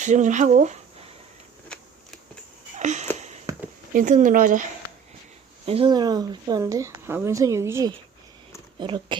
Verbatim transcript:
조정 좀 하고 왼손으로 하자. 왼손으로 하면 안 돼? 아, 왼손이 여기지? 이렇게